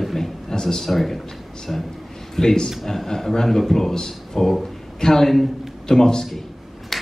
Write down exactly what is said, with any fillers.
with me as a surrogate. So please, uh, a round of applause for Kalin Domowski.